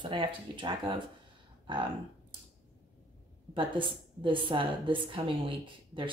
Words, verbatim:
that I have to keep track of. Um, but this this uh, this coming week, there's